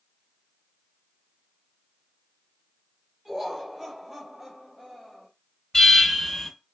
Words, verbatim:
(no speech)